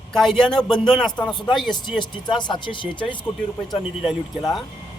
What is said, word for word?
कायद्यानं बंधन असताना सुद्धा एस टी एस टीचा सातशे शेहेचाळीस कोटी रुपयाचा निधी डायल्यूट केला.